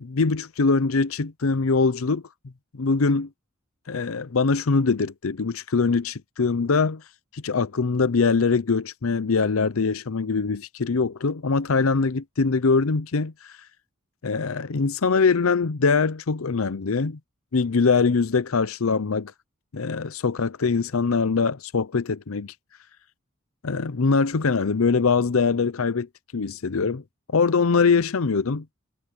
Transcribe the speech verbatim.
Bir buçuk yıl önce çıktığım yolculuk bugün e, bana şunu dedirtti. Bir buçuk yıl önce çıktığımda hiç aklımda bir yerlere göçme, bir yerlerde yaşama gibi bir fikir yoktu. Ama Tayland'a gittiğimde gördüm ki e, insana verilen değer çok önemli. Bir güler yüzle karşılanmak, e, sokakta insanlarla sohbet etmek, e, bunlar çok önemli. Böyle bazı değerleri kaybettik gibi hissediyorum. Orada onları yaşamıyordum.